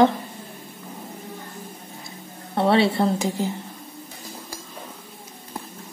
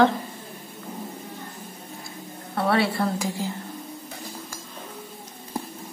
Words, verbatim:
আবার এখান থেকে